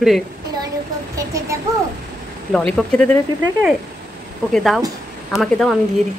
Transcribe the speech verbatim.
পিঁপড়ে ললিপপ খেতে দেবো ললিপপ খেতে দেবে পিঁপড়েকে ওকে দাও আমাকে দাও আমি দিয়ে দিই